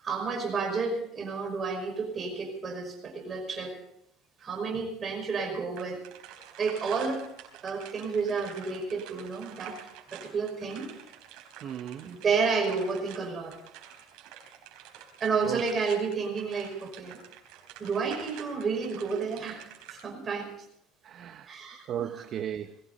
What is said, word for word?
How much budget, you know, do I need to take it for this particular trip? How many friends should I go with? Like all uh, things which are related to, you know, that particular thing. Hmm. There I overthink a lot. And also like Okay. I'll be thinking like, okay, do I need to really go there sometimes? Okay.